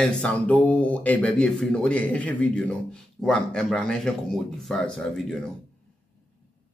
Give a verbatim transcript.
and soundo e baby e free no we dey video no one embra nation comot the files video no